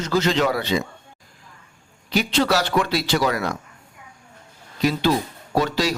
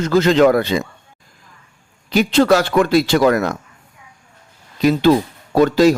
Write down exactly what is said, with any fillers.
ঘুষঘুষে জ্বর আসে, কিচ্ছু কাজ করতে ইচ্ছে করে না, কিন্তু করতেই